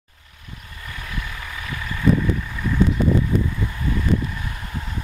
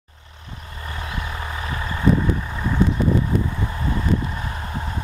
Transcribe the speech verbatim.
(no speech)